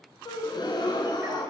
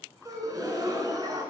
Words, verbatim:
(no speech)